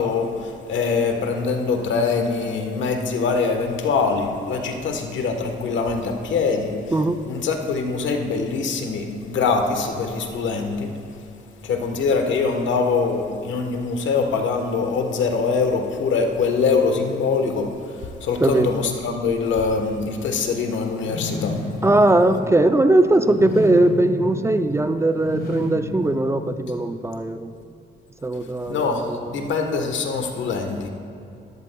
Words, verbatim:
eh, prendendo treni, mezzi vari eventuali, la città si gira tranquillamente a piedi, uh-huh. un sacco di musei bellissimi gratis per gli studenti, cioè considera che io andavo in ogni museo pagando o zero euro oppure quell'euro simbolico soltanto Capito. mostrando il, il tesserino all'università. Ah, ok, no, in realtà so che per, per i musei gli under trentacinque in Europa tipo non pagano. No, dipende se sono studenti.